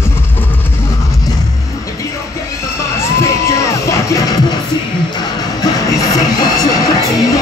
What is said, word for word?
If you don't get in the mosh pit, you're a fucking pussy. Let me see what you're ready.